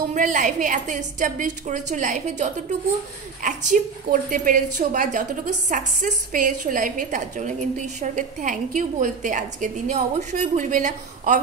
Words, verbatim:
তোমরা লাইফে এত এস্টাবলিশড করেছো, লাইফে যতটুকু অ্যাচিভ করতে পেরেছো বা যতটুকু সাকসেস পেয়েছো লাইফে, তার জন্য কিন্তু ঈশ্বরকে থ্যাংক ইউ বলতে আজকের দিনে অবশ্যই ভুলবে না।